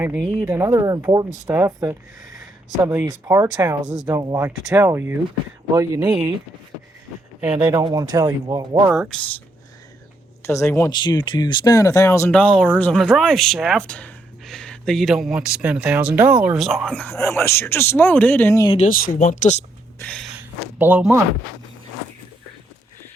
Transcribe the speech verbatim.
need and other important stuff that some of these parts houses don't like to tell you what you need, and they don't want to tell you what works because they want you to spend a thousand dollars on a drive shaft that you don't want to spend a thousand dollars on unless you're just loaded and you just want to blow money.